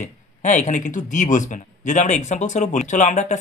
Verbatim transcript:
হ্যাঁ, এখানে কিন্তু দি বসবে না। যদি আমরা এক্সাম্পল স্বরূপ বলি, চলো আমরা একটা